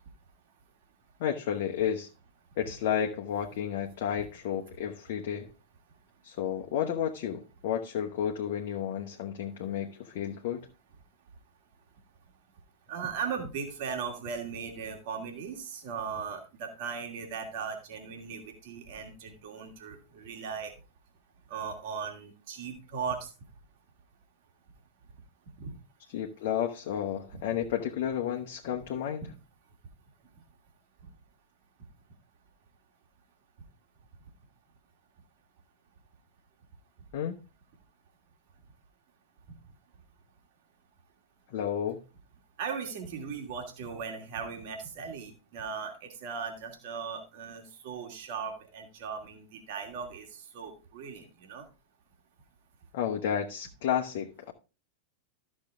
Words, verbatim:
Actually, is it's like walking a tightrope every day. So, what about you? What's your go-to when you want something to make you feel good? Uh, I'm a big fan of well-made uh, comedies, uh, the kind that are genuinely witty and don't r- rely uh, on cheap thoughts. Cheap laughs or any particular ones come to mind? Hmm? Hello? I recently rewatched uh, When Harry Met Sally. Uh, it's uh, just uh, uh, so sharp and charming. The dialogue is so brilliant, you know. Oh, that's classic.